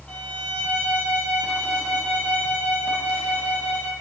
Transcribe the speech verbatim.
(no speech)